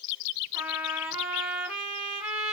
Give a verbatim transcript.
(no speech)